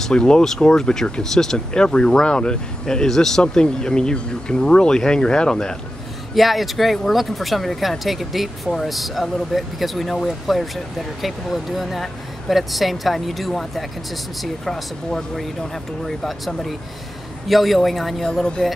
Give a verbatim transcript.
Low scores, but you're consistent every round. Is this something, I mean, you, you can really hang your hat on that? Yeah, it's great. We're looking for somebody to kind of take it deep for us a little bit, because we know we have players that are capable of doing that, but at the same time you do want that consistency across the board where you don't have to worry about somebody yo-yoing on you a little bit.